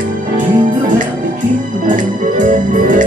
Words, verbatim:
Jingle bell, jingle bell, jingle bell.